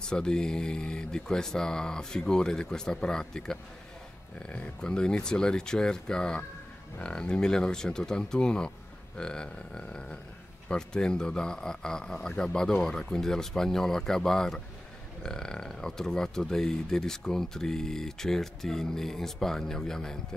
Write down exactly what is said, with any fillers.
Di, di questa figura e di questa pratica. Eh, quando inizio la ricerca eh, nel millenovecentottantuno, eh, partendo da Acabador, quindi dallo spagnolo acabar, eh, ho trovato dei, dei riscontri certi in, in Spagna ovviamente.